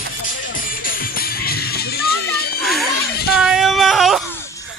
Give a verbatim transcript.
Ayaw mau.